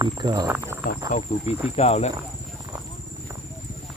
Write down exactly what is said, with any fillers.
ที่เก้าเข้าสู่ปีที่เก้าแล้ว